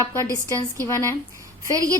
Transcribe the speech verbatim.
आपका distance given है। फिर ये